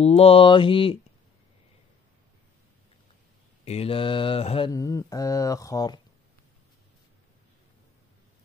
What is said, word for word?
الله إلها آخر.